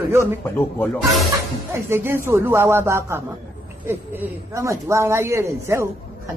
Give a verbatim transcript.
yóò mi pẹ̀lú òkú ọlọ́run. ẹ ṣe Jésù Olúwa wa bá a kà mọ́. rámọ̀ tí wàá ráyè rẹ̀ ṣẹ́ o.